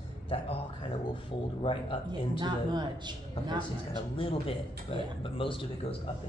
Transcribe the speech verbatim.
that all kind of will fold right up yeah, into not the... Not much. Okay, not so he's much. got a little bit, but, yeah. but most of it goes up